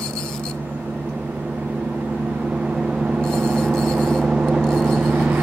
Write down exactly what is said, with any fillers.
(no speech)